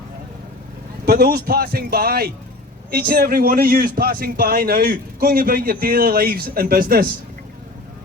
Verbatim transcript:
But those passing by, each and every one of you is passing by now, going about your daily lives and business.